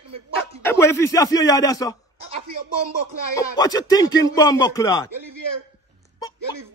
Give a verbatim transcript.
Hey boy, if you see a few yards there, sir. I feel bumbo clot. What you thinking, bumbo clot? You live here. You live